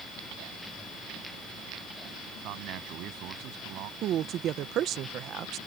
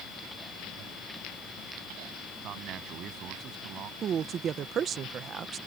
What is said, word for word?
Not natural resources to lock. Cool together person, perhaps.